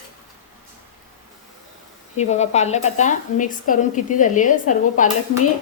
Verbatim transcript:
ही बघा पालक आता मिक्स करून किती झाली आहे. सर्व पालक मी